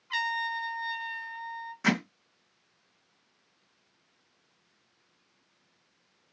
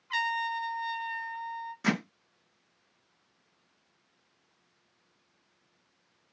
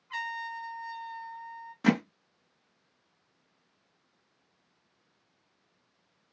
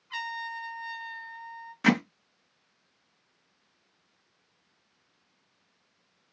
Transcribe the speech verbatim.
(no speech)